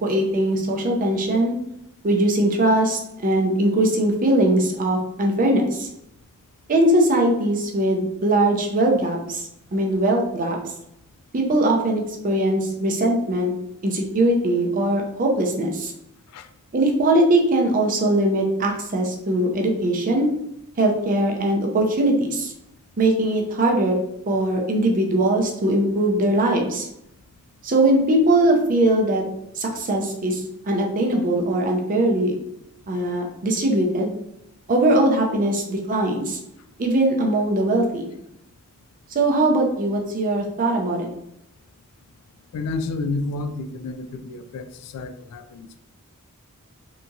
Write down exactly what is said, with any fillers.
creating social tension, reducing trust, and increasing feelings of unfairness. In societies with large wealth gaps, I mean wealth gaps, people often experience resentment, insecurity, or hopelessness. Inequality can also limit access to education, healthcare, and opportunities, making it harder for individuals to improve their lives. So, when people feel that success is unattainable or unfairly uh, distributed, overall happiness declines, even among the wealthy. So, how about you? What's your thought about it? Financial inequality can negatively affect societal happiness.